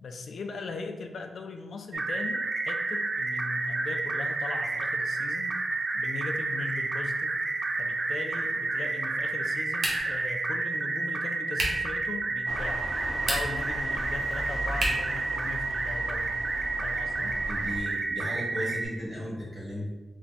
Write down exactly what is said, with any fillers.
بس ايه بقى اللي هيقتل بقى الدوري المصري تاني؟ حته ان الانديه كلها طالعه في اخر السيزون بالنيجاتيف مش بالبوزيتيف، فبالتالي بتلاقي ان في اخر السيزون آه كل النجوم اللي كانوا بيكسبوا فرقته بيتباعوا باعوا النجم قدام ثلاثه اربعه اللي كانوا في الدوري. فاهم قصدي؟ دي دي حاجه كويسه جدا قوي انت اتكلمت